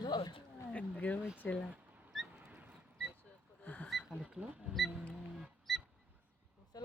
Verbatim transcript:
Gemuk lah.